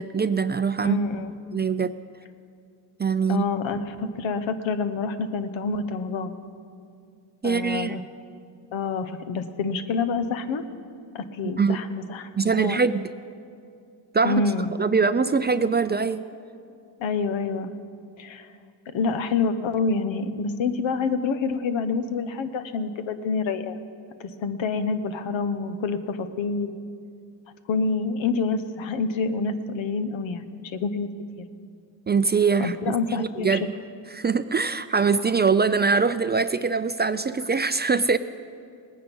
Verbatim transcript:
جدا اروح اعمل امم زي بجد يعني. اه انا فاكره فاكره لما رحنا كانت عمرة رمضان. اه, ياه. آه فك... بس المشكله بقى زحمه، قتل مم. زحمه زحمه عشان موت. الحج. صح مش امم بيبقى موسم الحج برضو اي. ايوه ايوه. لا حلوه قوي يعني، بس انتي بقى عايزه تروحي روحي بعد موسم الحج عشان تبقى الدنيا رايقه، هتستمتعي هناك بالحرم وكل التفاصيل. هتكوني انتي وناس انتي وناس قليلين قوي يعني، مش هيكون في ناس كتير. انتي فلا انصحك حمستيني بيها بجد. بشده. حمستيني والله، ده انا هروح دلوقتي كده ابص على شركة سياحة عشان اسافر.